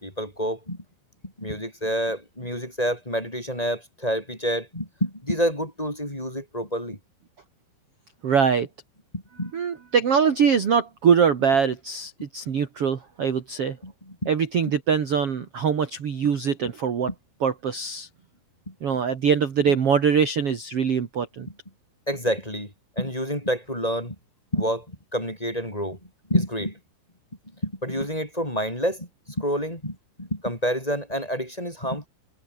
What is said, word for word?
people cope. Music app, music apps, meditation apps, therapy chat. These are good tools if you use it properly. Right. Hmm, technology is not good or bad. It's it's neutral, I would say. Everything depends on how much we use it and for what purpose. You know, at the end of the day, moderation is really important. Exactly. And using tech to learn, work, communicate, and grow is great. But using it for mindless scrolling, comparison, and addiction is harmful.